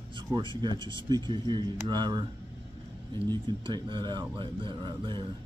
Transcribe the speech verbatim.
Of course, you got your speaker here, your driver, and you can take that out like that right there.